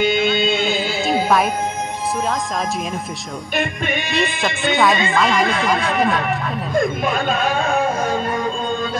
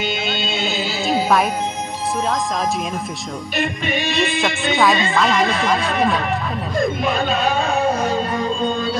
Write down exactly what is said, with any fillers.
By Surasajian Official. Please subscribe my channel.